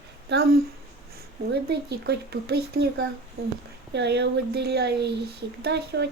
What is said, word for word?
Там видно тільки по піснікам. Я, я виділяю її завжди.